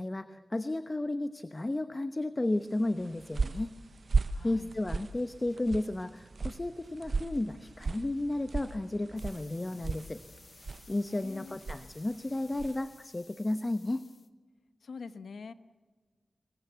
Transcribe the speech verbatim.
は味や香りに違いを感じるという人もいるんですよね。品質は安定していくんですが、個性的な風味が控えめになると感じる方もいるようなんです。印象に残った味の違いがあれば教えてくださいね。そうですね。